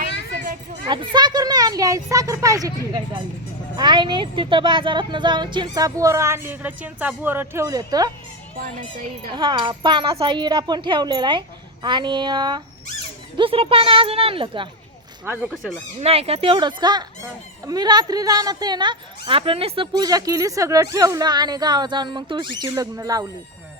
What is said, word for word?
आता साखर नाही आणली आई, साखर पाहिजे की आईने तिथं बाजारात जाऊन चिंचा बोर आणली, इकडे चिंचा बोर ठेवले तर पानाचा इडा, हा पानाचा इडा पण ठेवलेला आहे. आणि दुसरं पान अजून आणलं का? अजून कशाला नाही का, तेवढंच का? मी रात्री रानात आहे ना आपलं नुसतं पूजा केली, सगळं ठेवलं आणि गावात जाऊन मग तुळशीची लग्न लावली.